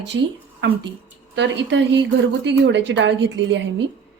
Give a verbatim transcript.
ची आमटी। तर इथं ही घरगुती घेवड्याची डाळ घेतलेली आहे मी।